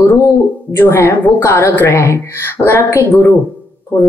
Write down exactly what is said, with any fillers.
गुरु जो है वो कारक ग्रह हैं। अगर आपके गुरु